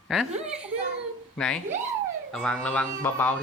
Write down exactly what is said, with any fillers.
ฮะไหนระวังระวังเบาๆ